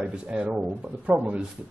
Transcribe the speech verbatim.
at all, but the problem is that